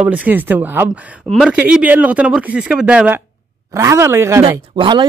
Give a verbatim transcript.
بس كيستوى مركي إي بي إل نقطنا مركي سكب الدابة راح هذا اللي قاعد